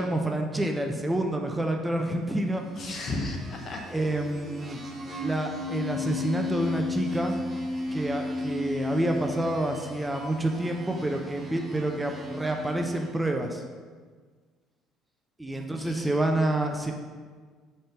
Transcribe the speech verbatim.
Guillermo Francella, el segundo mejor actor argentino. Eh, la, el asesinato de una chica que, que había pasado hacía mucho tiempo, pero que, pero que reaparecen pruebas. Y entonces se van a... Se,